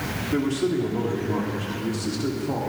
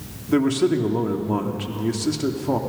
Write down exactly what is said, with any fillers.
They were sitting alone at lunch, and the assistant thought